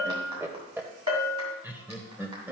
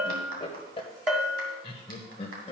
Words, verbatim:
(no speech)